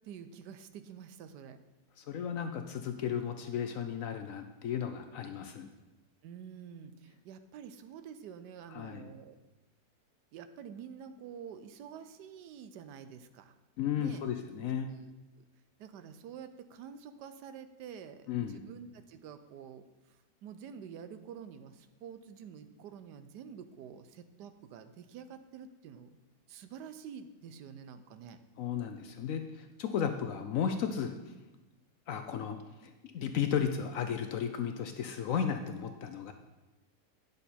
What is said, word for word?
ていう気がしてきました、それ。それはなんか続けるモチベーションになるなっていうのがあります。うーん、やっぱりそうですよね。あはい。の、やっぱりみんなこう忙しいじゃないですか。うん、そうですよね。ね。だからそうやって簡素化されて、自うん。分たちがこう、もう全部やる頃には、スポーツジム行く頃には全部こうセットアップが出来上がってるっていうの、素晴らしいですよね、なんかね。そうなんですよ。で、チョコザップがもう一つ、あ、このリピート率を上げる取り組みとしてすごいなと思ったのが